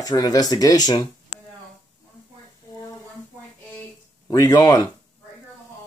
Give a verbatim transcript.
After an investigation. I know. one point four, one point eight. Where are you going?